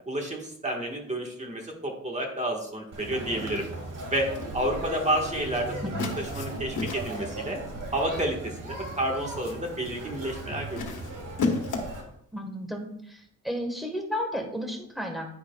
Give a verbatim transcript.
ulaşım sistemlerinin dönüştürülmesi toplu olarak daha hızlı sonuç veriyor diyebilirim. Ve Avrupa'da bazı şehirlerde toplu taşımanın teşvik edilmesiyle hava kalitesinde ve karbon salınımında belirgin iyileşmeler görülüyor. Anladım. Eee, şehirlerde ulaşım kaynakları